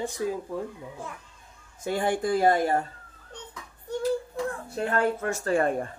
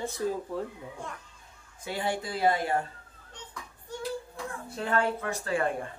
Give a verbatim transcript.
Swimming pool? No. Say hi to Yaya. Say hi first to Yaya.